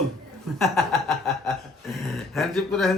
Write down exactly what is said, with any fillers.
হ্যান্ডশিপ করে